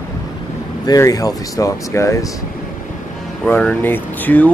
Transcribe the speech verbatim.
Very healthy stalks, guys. We're underneath two